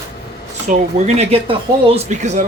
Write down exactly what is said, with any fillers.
So we're going to get the holes because I don't